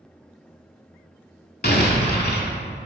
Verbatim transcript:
(no speech)